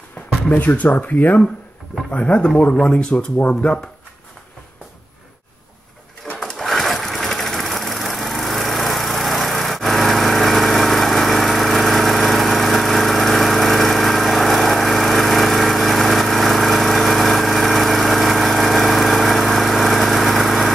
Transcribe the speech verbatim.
measure its R P M. I've had the motor running, so it's warmed up.